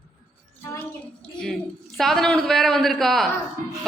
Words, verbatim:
சாதனை உனக்கு வேற வந்திருக்கா?